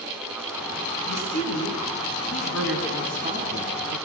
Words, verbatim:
The city is under the construction.